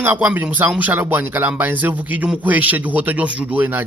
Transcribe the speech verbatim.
nga kwambi musanga mushara bwanyi kalamba enzevu kiju mukweshe juhoto jonsu jujuwe na